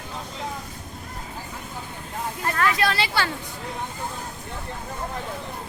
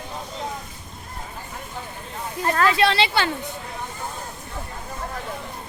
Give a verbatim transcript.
আজকে অনেক মানুষ।